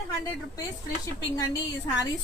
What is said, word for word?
Hundred rupees free shipping అండి ఈ సారీస్.